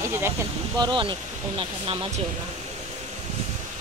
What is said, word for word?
এই যে দেখেন বড় অনেক ওনাটা নামাজি ওনা।